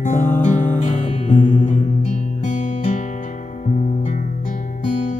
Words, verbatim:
the moon.